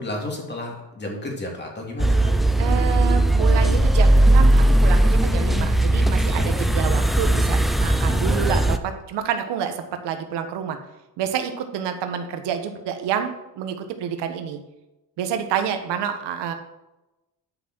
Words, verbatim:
Berlangsung setelah jam kerja, Kak, atau gimana? Eee, pulang itu jam enam, aku pulangnya cuma jam lima. Jadi masih ada jeda waktu bisa makan dulu lah atau apa, cuma kan aku nggak sempet lagi pulang ke rumah. Biasa ikut dengan teman kerja juga yang mengikuti pendidikan ini. Biasa ditanya, "Mana,